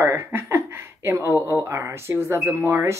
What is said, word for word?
M O O R. She was of the Moorish